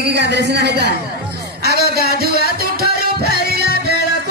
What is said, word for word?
Agar